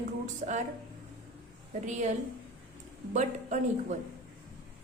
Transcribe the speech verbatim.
roots are real but unequal.